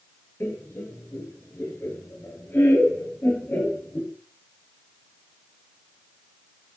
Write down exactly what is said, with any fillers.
(no speech)